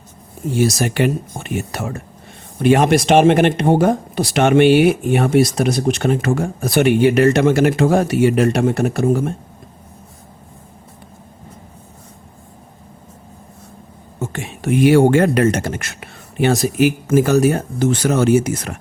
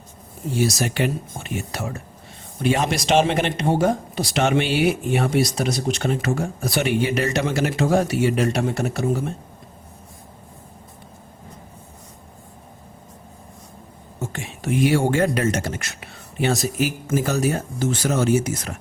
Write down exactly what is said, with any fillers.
ये सेकंड और ये थर्ड, और यहाँ पे स्टार में कनेक्ट होगा तो स्टार में ये यहाँ पे इस तरह से कुछ कनेक्ट होगा, सॉरी ये डेल्टा में कनेक्ट होगा तो ये डेल्टा में कनेक्ट करूँगा मैं। ओके, तो ये हो गया डेल्टा कनेक्शन। यहाँ से एक निकाल दिया, दूसरा और ये तीसरा।